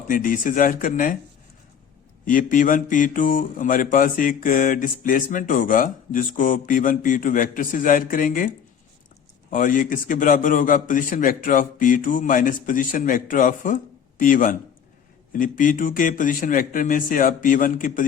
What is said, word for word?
आपने डी से जाहिर करना है। ये पी वन पी टू हमारे पास एक डिस्प्लेसमेंट होगा जिसको P one P to vector से जाहिर करेंगे और ये किसके बराबर होगा, position vector of P to minus position vector of P one, यानी पी टू के पोजीशन वेक्टर में से आप पी वन के